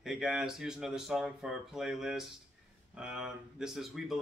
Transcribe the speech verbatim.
Hey guys, here's another song for our playlist. Um, this is We Believe.